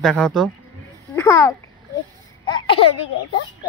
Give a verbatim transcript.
দেখাও তো।